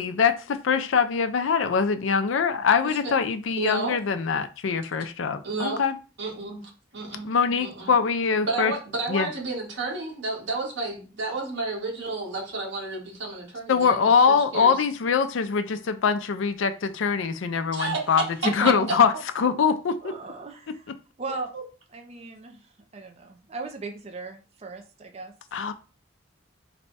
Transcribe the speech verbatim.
That's the first job you ever had. It wasn't younger. I would have thought you'd be younger no. than that for your first job. No. Okay. Mm-mm. Mm-mm. Monique, Mm-mm. what were you but first? I, but I yeah. wanted to be an attorney. That, that was my that was my original. That's what I wanted to become, an attorney. So we're all all these realtors were just a bunch of reject attorneys who never went bothered to go to law school. uh, well, I mean, I don't know. I was a babysitter first, I guess. Oh.